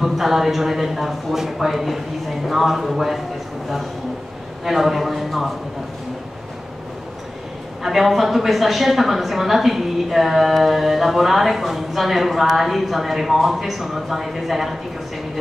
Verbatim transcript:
tutta la regione del Darfur, che poi è divisa in nord, west e sud Darfur. Noi lavoriamo nel nord del Darfur. Abbiamo fatto questa scelta quando siamo andati di eh, lavorare con zone rurali, zone remote, sono zone desertiche o semidesertiche